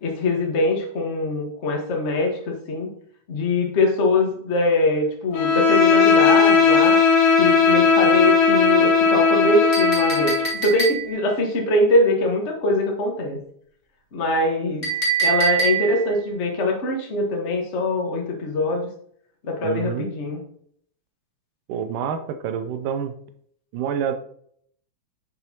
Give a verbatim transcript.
esse residente com com essa médica, assim, de pessoas, eh, tipo, da criminalidade lá, que meio que fazem esse hospital clandestino lá dentro. Tipo, você tem que assistir pra entender que é muita coisa que acontece. Mas ela é interessante de ver, que ela é curtinha também, só oito episódios, dá pra ver Uhum. rapidinho. Pô, massa, cara, eu vou dar um uma olhada